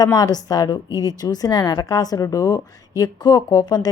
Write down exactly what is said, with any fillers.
హతమారుస్తాడు. ఇది చూసిన నరకాసురుడు ఎక్కువ కోపం